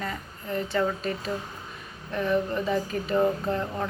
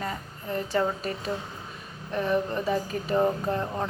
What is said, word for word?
ചവിട്ടിയിട്ടും ഇതാക്കിയിട്ടും ഒക്കെ